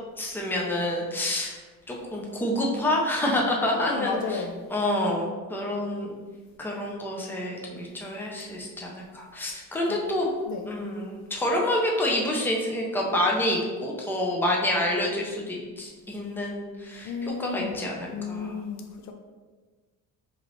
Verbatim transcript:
쓰면은 조금 고급화? 음, 맞아요. 어, 그런, 그런 것에 좀 일조할 수 있지 않을까. 그런데 또, 네. 음, 저렴하게 또 입을 수 있으니까 많이 입고 더 많이 알려질 수도 있, 있는 효과가 음, 있지 않을까. 음, 그죠.